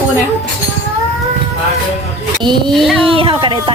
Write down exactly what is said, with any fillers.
นะนี่เฮาก็ได้